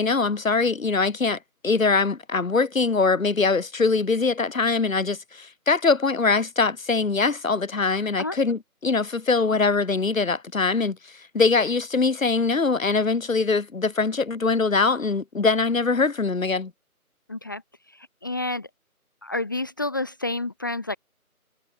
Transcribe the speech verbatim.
know, I'm sorry, you know, I can't either I'm I'm working or maybe I was truly busy at that time and I just got to a point where I stopped saying yes all the time and I Uh-huh. couldn't, you know, fulfill whatever they needed at the time and they got used to me saying no and eventually the the friendship dwindled out and then I never heard from them again. Okay. And are these still the same friends? Like,